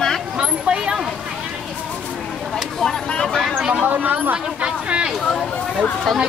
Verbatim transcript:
mơn pi không bảy con là ba ba mơn mơn mà nhung cá chai